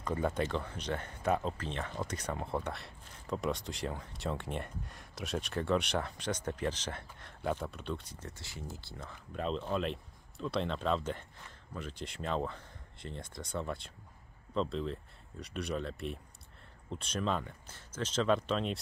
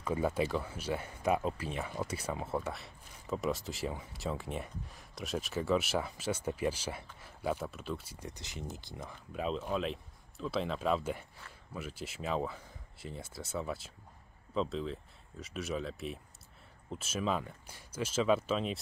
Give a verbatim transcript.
tylko dlatego, że ta opinia o tych samochodach po prostu się ciągnie troszeczkę gorsza. Przez te pierwsze lata produkcji te silniki no, brały olej. Tutaj naprawdę możecie śmiało się nie stresować, bo były już dużo lepiej utrzymane. Co jeszcze warto o niej